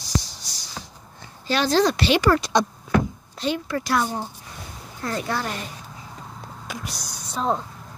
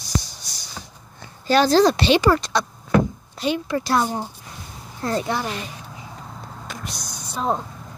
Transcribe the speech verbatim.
Yeah, there's a paper, a paper towel. Oh my god, I, I'm so.